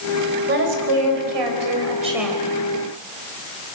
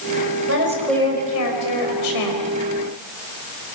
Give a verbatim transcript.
Let us clear the character of Shannon.